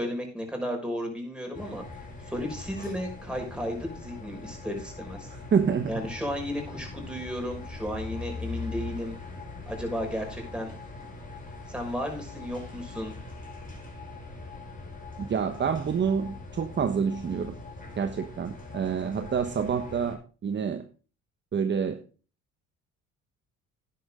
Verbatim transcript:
söylemek ne kadar doğru bilmiyorum ama solipsizme kay kaydıp zihnim ister istemez. Yani şu an yine kuşku duyuyorum, şu an yine emin değilim. Acaba gerçekten sen var mısın, yok musun? Ya ben bunu çok fazla düşünüyorum gerçekten. Ee, hatta sabah da yine böyle